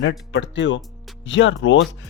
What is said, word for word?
minute पढ़ते हो या रोज